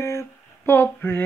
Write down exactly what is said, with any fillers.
Pobre